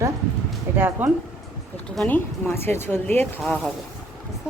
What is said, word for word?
এটা এখন একটুখানি মাছের ঝোল দিয়ে খাওয়া হবে।